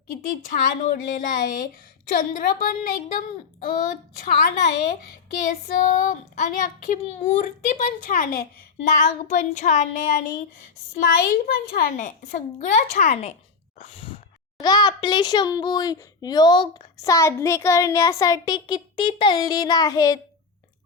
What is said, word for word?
किती छान ओढलेला आहे. चंद्र पण एकदम छान आहे. केस आणि अख्खी मूर्ती पण छान आहे. नाग पण छान आहे आणि स्माईल पण छान आहे. सगळं छान आहे. बघा आपले शंभू योग साधने करण्यासाठी किती तल्लीन आहेत.